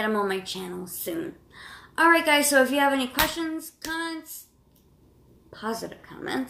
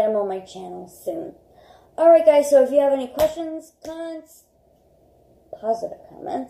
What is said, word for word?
them on my channel soon. Alright guys, so if you have any questions, comments, positive comments,